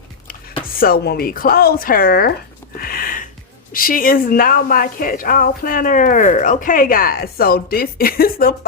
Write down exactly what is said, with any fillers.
So when we close her, she is now my catch-all planner. Okay, guys, so this is the